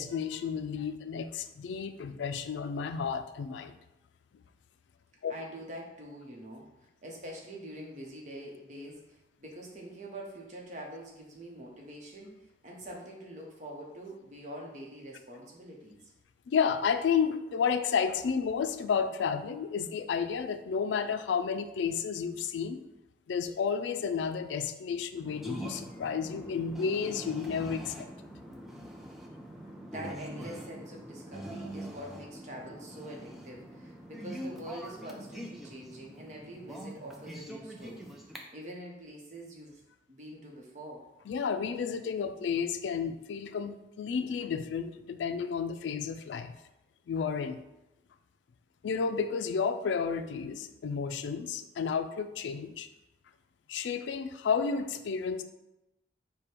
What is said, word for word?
destination will leave the next deep impression on my heart and mind. I do that too, you know, especially during busy day, days, because thinking about future travels gives me motivation and something to look forward to beyond daily responsibilities. Yeah, I think what excites me most about traveling is the idea that no matter how many places you've seen, there's always another destination waiting to surprise you in ways you never expected. That endless sense of discovery is what makes travel so addictive because the You world are is constantly ridiculous. changing and every visit Mom offers a is so new story, ridiculous. even in places you've been to before. Yeah, revisiting a place can feel completely different depending on the phase of life you are in. You know, because your priorities, emotions, and outlook change, shaping how you experience